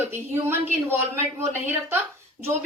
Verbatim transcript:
होती, ह्यूमन की इन्वॉल्वमेंट वो नहीं रखता। जो